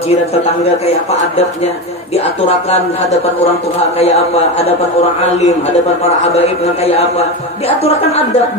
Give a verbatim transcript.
jiran tetangga kayak apa adabnya, diaturakan hadapan orang tua kayak apa, hadapan orang alim, hadapan para habaib kayak apa, diaturakan adab.